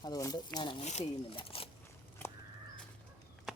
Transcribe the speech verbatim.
അതുകൊണ്ട് ഞാൻ അങ്ങനെ ചെയ്യുന്നില്ല.